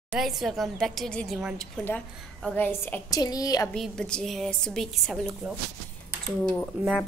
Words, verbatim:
Guys welcome back to the दिवांज फुंडा। और guys actually अभी बजे हैं सुबह के सब लोग लोग तो मैं